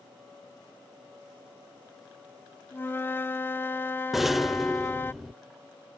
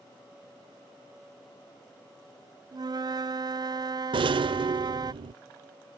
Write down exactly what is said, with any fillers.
(no speech)